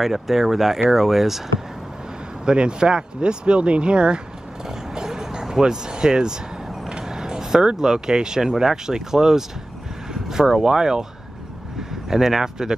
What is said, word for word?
right up there where that arrow is. But in fact, this building here was his third location, but actually closed for a while. And then after the